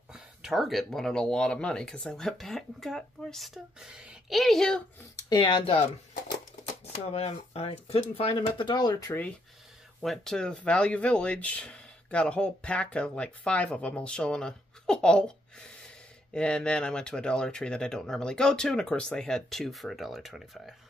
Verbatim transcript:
Target wanted a lot of money because I went back and got more stuff. Anywho, and um, so then I couldn't find them at the Dollar Tree. Went to Value Village, got a whole pack of like five of them. I'll show in a haul. And then I went to a Dollar Tree that I don't normally go to, and of course they had two for a dollar twenty-five.